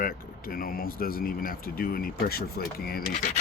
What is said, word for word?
and almost doesn't even have to do any pressure flaking. I think that